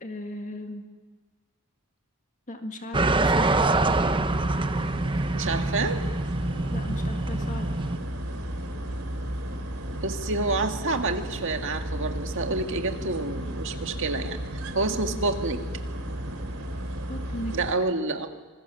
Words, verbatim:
آه، لا مش عارفة صعب. مش عارفة. لا مش عارفة صعب. بصي هو صعب عليكي شوية أنا عارفة برضه، بس هقولك إجابته مش مشكلة يعني. هو اسمه سبوتنيك. ده سبوتنيك. أول